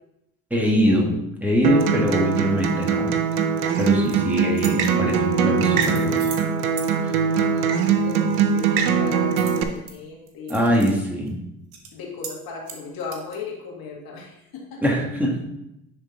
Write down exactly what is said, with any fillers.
He ido, he ido, pero últimamente no. Pero sí, sí, he ido, me parece un lugar súper bueno. Ay, sí. de cosas para comer. Yo amo ir y comer también.